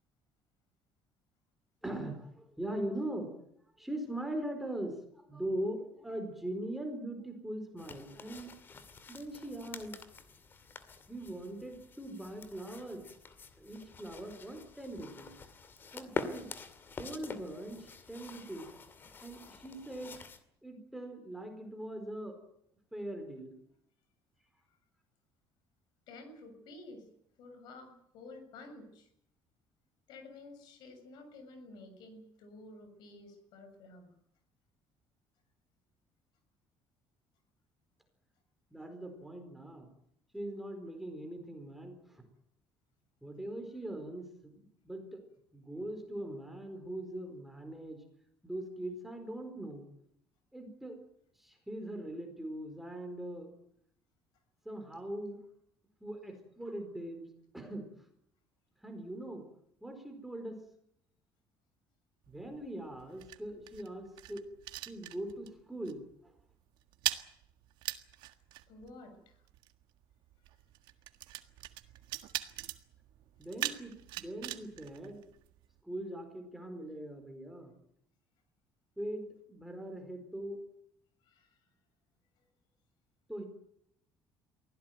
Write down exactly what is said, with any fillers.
Yeah, you know, she smiled at us, though a genuine beautiful smile. And then she asked, we wanted to buy flowers. Each flower was ten rupees. For her, whole bunch ten rupees. And she said it uh, like it was a fair deal. ten rupees for a whole bunch. That means she's not even making two rupees per flower. That's the point now. She is not making anything, man. Whatever she earns, but goes to a man who's uh, managed those kids. I don't know. It uh, she's her relatives and uh, somehow who exploitative. And you know what she told us when we asked, she asked she go to school. What? Then she then she said, school जाके क्या मिलेगा भैया, पेट भरा रहे तो तो